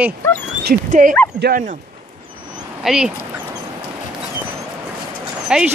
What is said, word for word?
Tu te donnes. Allez. Allez, je...